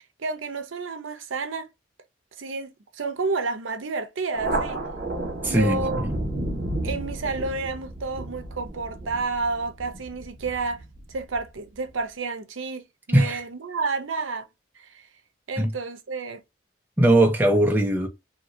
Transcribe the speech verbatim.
que aunque no son las más sanas, sí son como las más divertidas, sí. Yo Sí, en mi salón éramos todos muy comportados, casi ni siquiera se, esparti- se esparcían chismes, nada, nada. Entonces, no, qué aburrido.